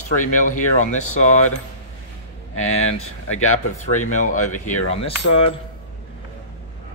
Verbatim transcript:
three mil here on this side, and a gap of three mil over here on this side.